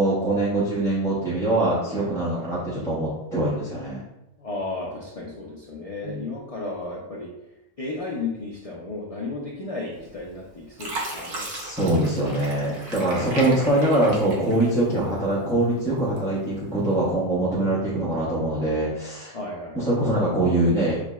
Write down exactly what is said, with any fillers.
ごねんご、じゅうねんごっていう意味では強くなるのかなってちょっと思ってはいるんですよね。ああ、確かにそうですよね。うん。今からはやっぱり エーアイ 抜きにしてはもう何もできない時代になっていきそうですよね。そうですよね。だからそこを使いながら、そう、効率よく働、効率よく働いていくことが今後求められていくのかなと思うので、はいはいはい。それこそなんかこういうね、